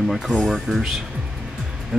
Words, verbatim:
my coworkers.